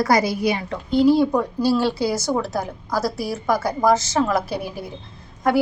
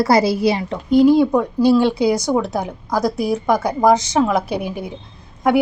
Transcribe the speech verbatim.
കരയുകയാണ് കേട്ടോ. ഇനിയിപ്പോൾ നിങ്ങൾ കേസ് കൊടുത്താലും അത് തീർപ്പാക്കാൻ വർഷങ്ങളൊക്കെ വേണ്ടിവരും.